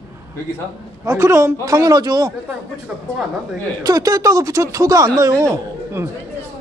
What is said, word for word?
여기서? 아 그럼 당연하죠. 뗐다가 붙여도 토가 안 난다 이거죠? 저 뗐다가 붙여도 토가 안 나요. 응.